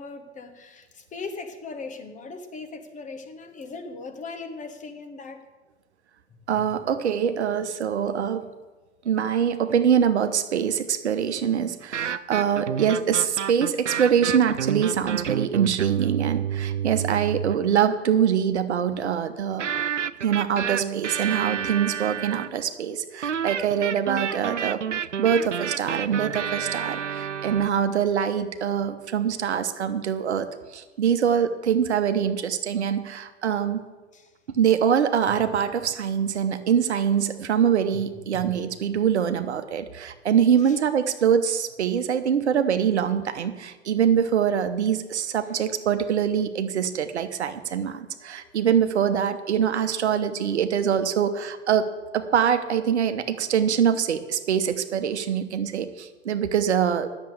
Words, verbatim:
About uh, space exploration. What is space exploration and is it worthwhile investing in that? Uh, okay, uh, so uh, my opinion about space exploration is uh, yes, uh, space exploration actually sounds very intriguing, and yes, I would love to read about uh, the you know outer space and how things work in outer space. Like I read about uh, the birth of a star and death of a star, and how the light uh, from stars come to Earth. These all things are very interesting, and um, they all uh, are a part of science, and in science from a very young age we do learn about it. And humans have explored space, I think, for a very long time, even before uh, these subjects particularly existed, like science and maths. Even before that, you know astrology, it is also a, a part, I think, an extension of, say, space exploration, you can say. Because uh,